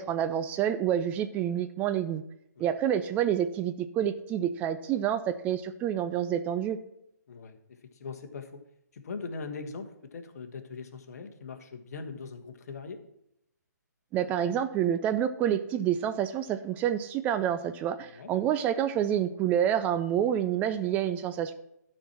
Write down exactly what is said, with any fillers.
en avant seul ou à juger publiquement les goûts. Et après, bah, tu vois, les activités collectives et créatives, hein, ça crée surtout une ambiance détendue. Ouais, effectivement, c'est pas faux. Tu pourrais me donner un exemple peut-être, heu, d'atelier sensoriel qui marche bien même dans un groupe très varié? Bah, par exemple, le tableau collectif des sensations, ça fonctionne super bien, ça, tu vois. Ouais. En gros, chacun choisit une couleur, un mot, une image liée à une sensation.